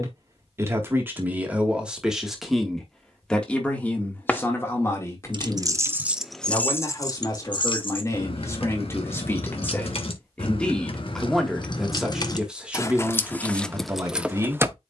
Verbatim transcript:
It hath reached me, O auspicious king, that Ibrahim, son of al-Mahdi, continued. Now when the housemaster heard my name, he sprang to his feet and said, Indeed, I wondered that such gifts should belong to any but the like of thee.